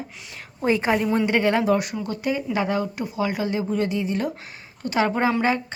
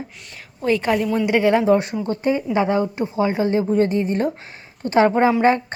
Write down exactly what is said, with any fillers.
ওই কালী মন্দিরে গেলাম দর্শন করতে, দাদা একটু ফল টল দিয়ে পুজো দিয়ে দিল। তো তারপরে আমরা